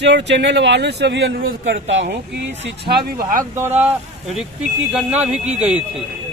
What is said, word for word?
और चैनल वालों से भी अनुरोध करता हूं कि शिक्षा विभाग द्वारा रिक्ति की गणना भी की गई थी।